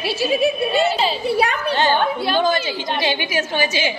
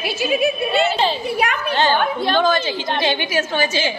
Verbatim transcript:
খিচুড়ি কি দিদি yummy yummy test হয়েছে হেভি টেস্ট হয়েছে